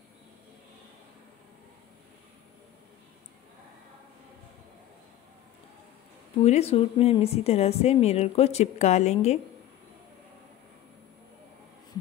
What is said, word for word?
पूरे सूट में हम इसी तरह से मिरर को चिपका लेंगे।